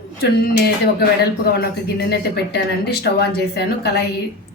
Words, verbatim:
నేనైతే ఒక వెడల్పుగా ఉన్న ఒక గిన్నెనైతే పెట్టానండి. స్టవ్ ఆన్ చేశాను. కళాయి